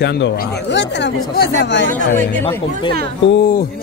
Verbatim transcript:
Ando, ¿le gusta la pupusa, vaya? Eh, más con pelo. Uh.